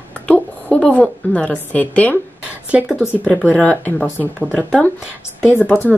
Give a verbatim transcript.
като хубаво на ръцете. След като си пребера ембосинг пудрата, ще започна да